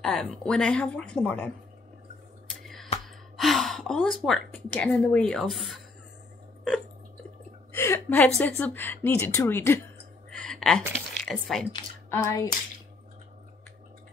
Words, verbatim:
um, when I have work in the morning. All this work getting in the way of my obsessive need to read. uh, it's fine. I